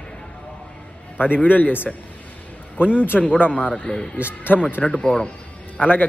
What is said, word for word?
పది వీడియోలు చేశా, కొంచెం కూడా మారట్లేదు, ఇష్టం వచ్చినట్టు పోవడం. అలాగే